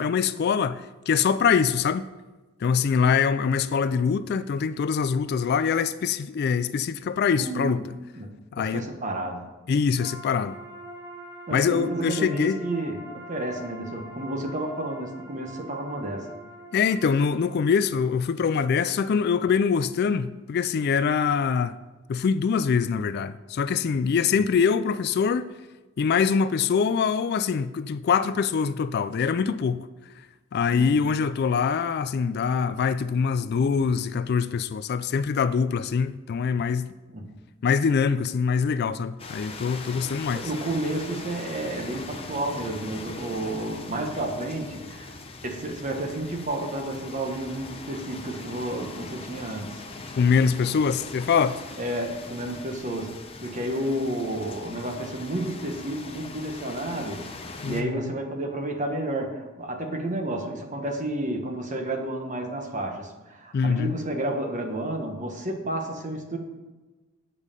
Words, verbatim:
é uma escola que é só para isso, sabe? Então, assim, lá é uma escola de luta, então tem todas as lutas lá e ela é, especi é específica para isso, para luta. Aí é separado. Isso, é separado. Mas eu, eu cheguei... que oferecem, né? Como você estava falando, no começo você estava numa dessa. É, então, no, no começo eu fui para uma dessas, só que eu, eu acabei não gostando, porque assim, era... Eu fui duas vezes, na verdade. Só que assim, ia sempre eu, o professor, e mais uma pessoa, ou assim, tipo, quatro pessoas no total. Daí era muito pouco. Aí, onde eu tô lá, assim, dá, vai tipo umas doze, quatorze pessoas, sabe? Sempre dá dupla, assim, então é mais, mais dinâmico, assim, mais legal, sabe? Aí eu tô, tô gostando mais. No começo você é bem factual mesmo, mais pra frente, você vai até sentir falta dessas aulas muito específicas que você tinha antes. Com menos pessoas, você fala? É, com menos pessoas, porque aí o, o negócio vai ser muito específico, muito direcionado, e aí você vai poder aproveitar melhor. Até porque o negócio, isso acontece quando você vai graduando mais nas faixas. Uhum. À medida que você vai graduando, você passa a ser o instrutor